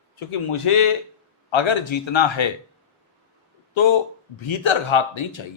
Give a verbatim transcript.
क्योंकि मुझे अगर जीतना है तो भीतर घात नहीं चाहिए।